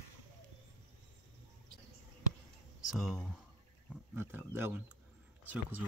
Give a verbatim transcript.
So let that down. Circles